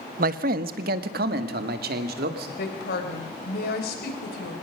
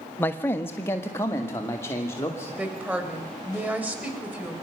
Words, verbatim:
My friends began to comment on my changed looks. Beg pardon, may I speak with you